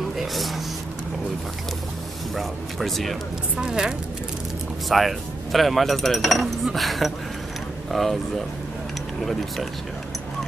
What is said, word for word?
Ui, pak. Bravo, përzijem. Sa herë? Sa herë? Tre, malas tre gjatë. O, zë. Nuk e di pse që.